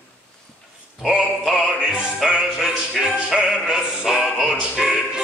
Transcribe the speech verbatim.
Топтані стежечки через садочки.